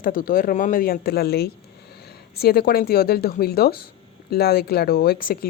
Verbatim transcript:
Estatuto de Roma mediante la Ley setecientos cuarenta y dos del dos mil dos, la declaró exequial